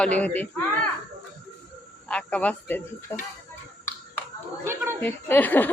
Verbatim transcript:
लावली होती आका बसते